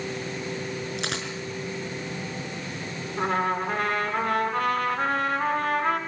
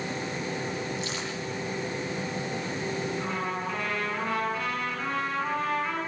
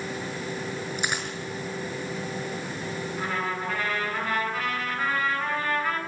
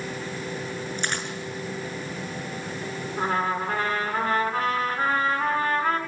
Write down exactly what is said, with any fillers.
(no speech)